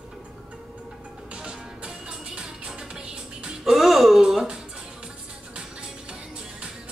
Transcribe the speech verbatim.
Ooh.